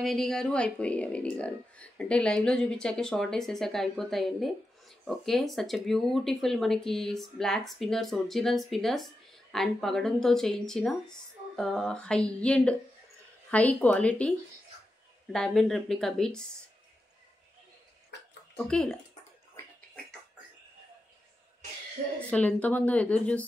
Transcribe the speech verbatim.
వేణి గారు అయిపోయాయి వేణి గారు అంటే లైవ్లో చూపించాక షార్ట్ వేసేసాక అయిపోతాయండి. ఓకే, సచ్ బ్యూటిఫుల్ మనకి black spinners, original spinners and పగడంతో చేయించిన high and high quality diamond replica beads. Okay, ఇలా అసలు ఎంతమందో ఎదురు చూసి